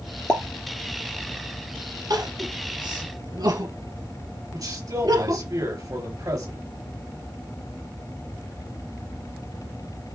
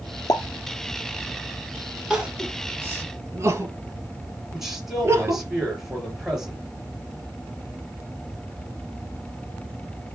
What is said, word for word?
No. Still no. My spirit for the present.